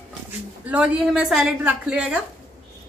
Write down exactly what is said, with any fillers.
लो जी मैं सैलेड रख लिया हैगा